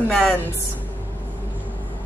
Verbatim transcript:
Men's.